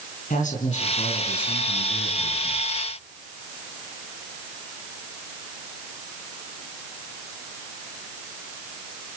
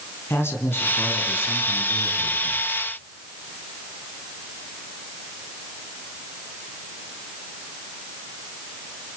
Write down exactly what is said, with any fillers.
Passiveness is probably sometimes irritating.